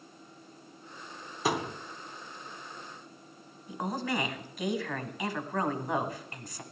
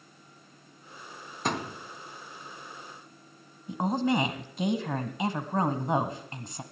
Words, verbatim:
The old man gave her an ever-growing loaf and said,